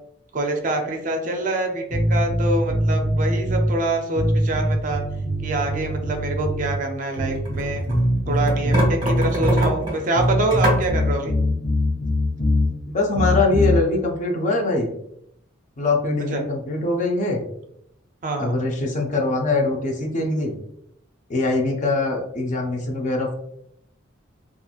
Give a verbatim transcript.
College का आखिरी साल चल रहा है बीटेक का, तो मतलब वही सब थोड़ा सोच विचार में था कि आगे मतलब मेरे को क्या करना है लाइफ में। थोड़ा बीटेक की तरफ सोच रहा हूँ। वैसे आप बताओ, आप क्या कर रहे हो अभी? बस हमारा अभी एलएलबी कंप्लीट हुआ है भाई। लॉ की डिग्री अच्छा। कंप्लीट हो गई है। हाँ अब हाँ। रजिस्ट्रेशन करवाना है एडवोकेसी के लिए। एआईबी का एग्जामिनेशन वगैरह